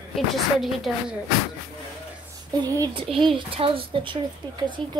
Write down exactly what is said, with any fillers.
He just said he doesn't. And he, he tells the truth because he goes